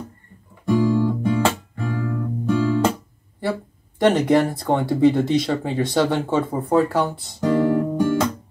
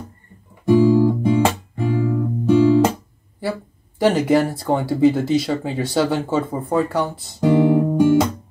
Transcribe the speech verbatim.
Yep. Then again, it's going to be the D sharp major seven chord for four counts.